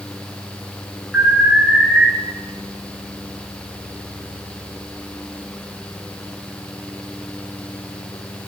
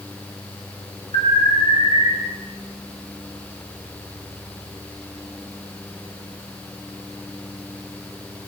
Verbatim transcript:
(no speech)